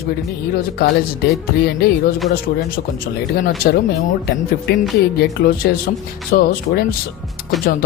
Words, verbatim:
వీడిని ఈ రోజు కాలేజ్ డే త్రీ అండి. ఈ రోజు కూడా స్టూడెంట్స్ కొంచెం లేట్గానే వచ్చారు. మేము టెన్ ఫిఫ్టీన్కి గేట్ క్లోజ్ చేస్తాం. సో స్టూడెంట్స్ కొంచెం